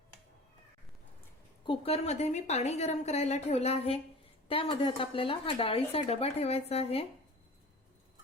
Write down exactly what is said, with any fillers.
Cooker मध्ये मी पाणी गरम करायला ठेवलं आहे। त्यामध्ये आता आपल्याला हा डाळीचा डबा ठेवायचा आहे।